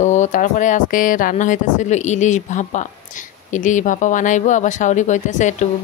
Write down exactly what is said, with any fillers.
তো তারপরে আজকে রান্না হইতেছিল ইলিশ ভাপা ইলিশ ভাপা বানাইবো। আবার শাওরি কইতেছে একটু